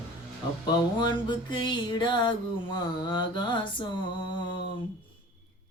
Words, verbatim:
அப்பாவும் அன்புக்கு ஈடாகுமா ஆகாசம்.